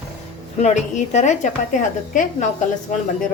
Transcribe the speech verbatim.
ನೋಡಿ ಈ ಥರ ಚಪಾತಿ ಹದಕ್ಕೆ ನಾವು ಕಲಿಸ್ಕೊಂಡು ಬಂದಿರೋ